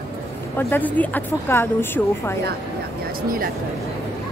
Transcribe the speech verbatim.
Och dat is die advocaat show van je. Ja, ja, ja, het is niet lekker.